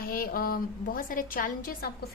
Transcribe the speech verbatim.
है, बहुत सारे चैलेंजेस आपको